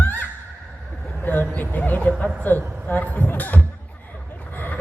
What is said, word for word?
เดินปิดอย่างนี้เดี๋ยวก็สึก